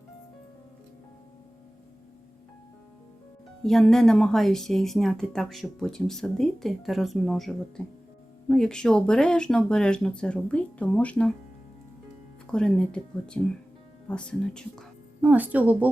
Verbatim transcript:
Я не намагаюся їх зняти так, щоб потім садити та розмножувати. Ну, якщо обережно, обережно це робити, то можна вкоренити потім пасиночок. Ну, а з цього боку